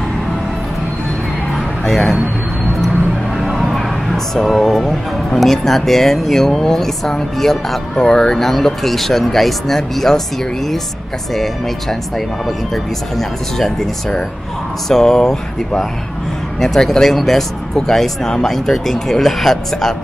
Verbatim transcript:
Ayan. So, ma-meet natin yung isang B L actor ng location, guys, na B L series. Kasi may chance tayo makapag-interview sa kanya kasi estudyante ni Sir. So, di ba? Netry ko talaga yung best ko, guys, na ma-entertain kayo lahat sa